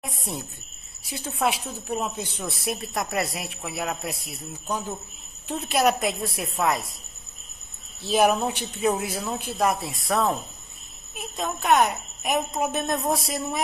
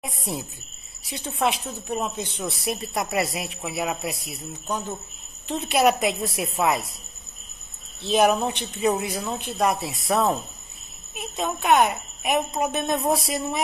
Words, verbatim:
É simples. Se tu faz tudo por uma pessoa, sempre está presente quando ela precisa, quando tudo que ela pede você faz, e ela não te prioriza, não te dá atenção, então, cara, é, o problema é você, não é